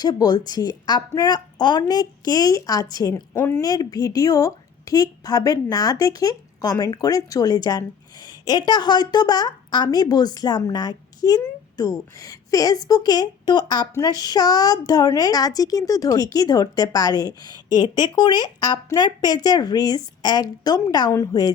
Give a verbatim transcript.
বলছি, আপনারা অনেকেই আছেন অন্যের ভিডিও ঠিকভাবে না দেখে কমেন্ট করে চলে যান। এটা হয়তো বা আমি বুঝলাম না, কিন্তু ফেসবুকে তো আপনার সব ধরনের কাজই কিন্তু ঠিকই ধরতে পারে। এতে করে আপনার পেজের রিচ একদম ডাউন হয়ে